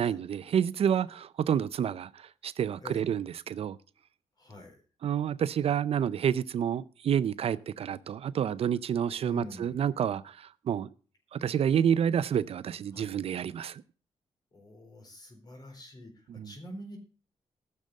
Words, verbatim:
ないので、平日はほとんど妻がしてはくれええ。るんですけど、はい。あの、私がなので平日も家に帰ってからと、あとは土日の週末うん。なんかは、もう私が家にいる間は全て私ではい。自分でやります。おお、素晴らしい。あ、うん。ちなみに